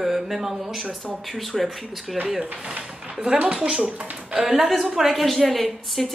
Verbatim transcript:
Euh, même à un moment je suis restée en pull sous la pluie parce que j'avais euh, vraiment trop chaud. Euh, la raison pour laquelle j'y allais, c'était